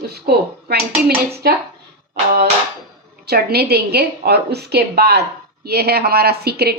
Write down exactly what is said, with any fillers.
उसको बीस मिनट्स तक चढ़ने देंगे और उसके बाद ये है हमारा सीक्रेट